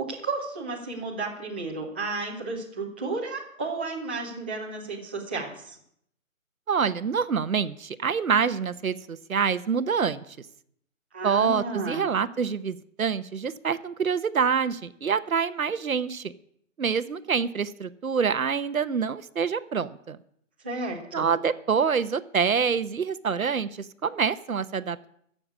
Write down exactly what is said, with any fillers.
O que costuma se mudar primeiro, a infraestrutura ou a imagem dela nas redes sociais? Olha, normalmente a imagem nas redes sociais muda antes. Fotos e Ah, relatos de visitantes despertam curiosidade e atraem mais gente, mesmo que a infraestrutura ainda não esteja pronta. Só certo. depois, hotéis e restaurantes começam a se adaptar.